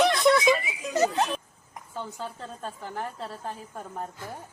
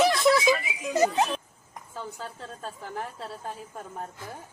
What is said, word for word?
संसार करत असताना करत आहे परमार्थ